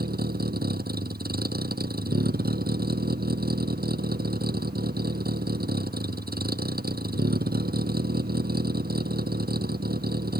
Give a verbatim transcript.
(no speech)